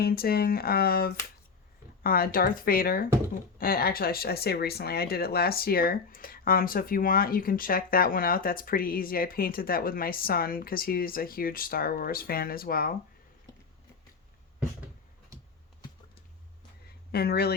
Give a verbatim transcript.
painting of uh, Darth Vader. Actually, I, sh I say recently, I did it last year. Um, so if you want, you can check that one out. That's pretty easy. I painted that with my son because he's a huge Star Wars fan as well. And really